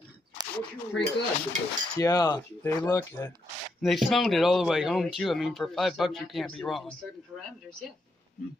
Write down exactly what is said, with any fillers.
Pretty good. Yeah, they look it. And they smelled it all the way home too. I mean, for five bucks, you can't be wrong. Certain parameters, yeah. Hmm.